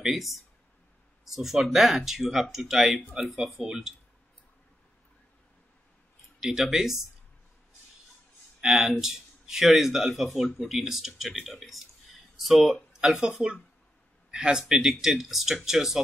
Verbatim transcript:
base. So for that you have to type AlphaFold database, and here is the AlphaFold protein structure database. So AlphaFold has predicted structures of